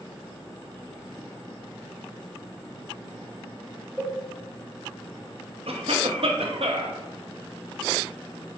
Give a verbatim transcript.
(no speech)